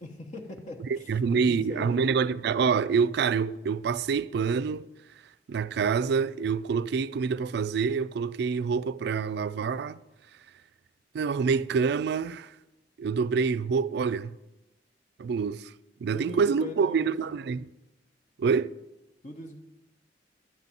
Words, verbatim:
Arrumei, arrumei negócio de. Ó, eu, cara, eu, eu passei pano na casa, eu coloquei comida pra fazer, eu coloquei roupa pra lavar, eu arrumei cama, eu dobrei roupa. Olha, cabuloso. Ainda tem Tudo coisa isso no corpo ainda ainda pra fazer, hein? Oi? tudo isso